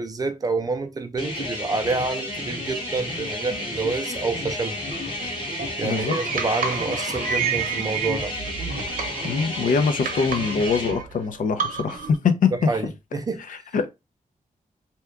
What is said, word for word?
بالذات أو مامة البنت بيبقى عليها عامل كبير جدا في نجاح الجواز أو فشله. يعني بالظبط. هي بتبقى عامل مؤثر جدا في الموضوع ده. مم. وياما شفتهم بوظوا اكتر ما صلحوا بصراحة. ده حقيقي.